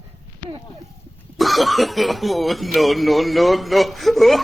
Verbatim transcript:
No, no, no, no.